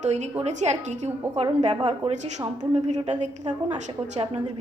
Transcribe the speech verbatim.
তৈরি করেছি আর কী কী উপকরণ ব্যবহার করেছি সম্পূর্ণ ভিডিওটা দেখতে থাকুন। আশা করছি আপনাদের